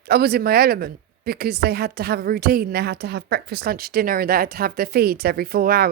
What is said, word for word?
I was in my element because they had to have a routine. They had to have breakfast, lunch, dinner, and they had to have their feeds every four hours.